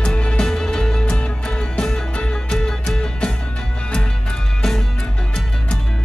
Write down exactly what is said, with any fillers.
(no speech)